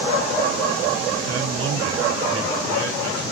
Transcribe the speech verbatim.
I'm wondering,